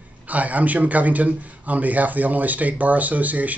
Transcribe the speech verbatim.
Hi, I'm Jim Covington on behalf of the Illinois State Bar Association.